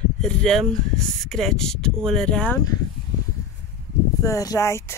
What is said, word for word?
rim scratched all around. The right